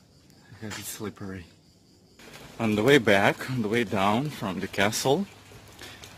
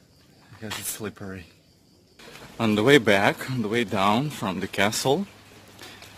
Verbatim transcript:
because it's slippery. On the way back, on the way down from the castle,